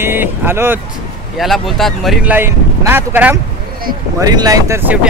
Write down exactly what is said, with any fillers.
आलोत याला बोलतात marine line ना तुकाराम, मरीन लाईन. तर शेवटी